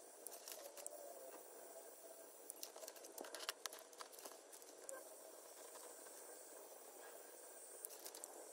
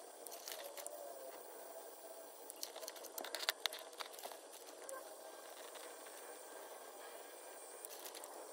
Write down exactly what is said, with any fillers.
(no speech)